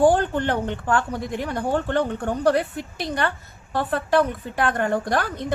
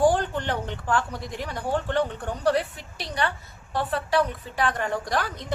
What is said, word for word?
ஹோல்குள்ளே உங்களுக்கு பார்க்கும்போதே தெரியும், அந்த ஹோல்குள்ளே உங்களுக்கு ரொம்பவே ஃபிட்டிங்காக பர்ஃபெக்டாக உங்களுக்கு ஃபிட் ஆகிற அளவுக்கு தான் இந்த